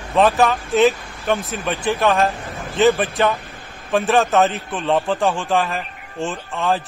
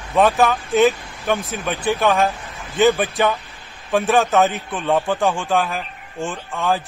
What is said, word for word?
वाक़ा एक कमसिन बच्चे का है। ये बच्चा पंद्रह तारीख को लापता होता है और आज